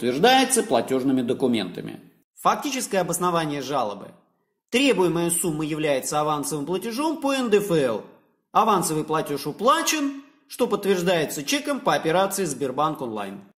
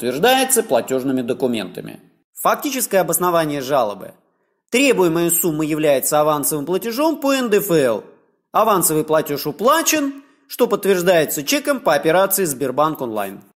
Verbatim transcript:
утверждается платежными документами. Фактическое обоснование жалобы. Требуемая сумма является авансовым платежом по эн дэ эф эл. Авансовый платеж уплачен, что подтверждается чеком по операции Сбербанк онлайн.